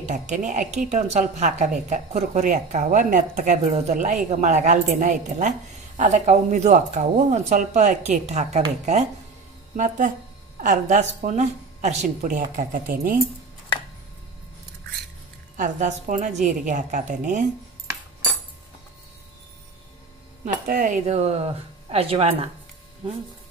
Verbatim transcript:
ಇಟ್ಟಾಕೇನಿ. ಅಕ್ಕಿ ಹಿಟ್ಟು ಒಂದು ಸ್ವಲ್ಪ ಹಾಕಬೇಕು, ಕುರುಕುರಿ ಅಕ್ಕಾವ, ಮೆತ್ತಗೆ ಬಿಡೋದಿಲ್ಲ. ಈಗ ಮಳೆಗಾಲ ದಿನ ಐತಿಲ್ಲ, ಅದಕ್ಕೆ ಅವು ಮಿದು ಅಕ್ಕಾವು. ಒಂದು ಸ್ವಲ್ಪ ಅಕ್ಕಿ ಹಿಟ್ಟು ಹಾಕಬೇಕು. ಮತ್ತು ಅರ್ಧ ಸ್ಪೂನ್ ಅರಿಶಿನ ಪುಡಿ ಹಾಕಾಕತ್ತೀನಿ, ಅರ್ಧ ಸ್ಪೂನ್ ಜೀರಿಗೆ ಹಾಕತ್ತೇನೆ, ಮತ್ತು ಇದು ಅಜ್ವಾನ